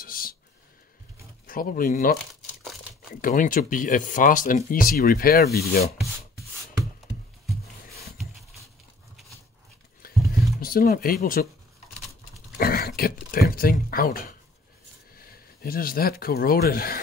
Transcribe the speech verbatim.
This is probably not going to be a fast and easy repair video. I'm still not able to get the damn thing out. It is that corroded.